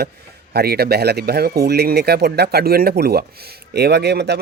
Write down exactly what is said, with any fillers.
හරියට බැහැලා තිබ්බහම කූලින් එක පොඩ්ඩක් අඩු වෙන්න පුළුවන්. ඒ වගේම තමයි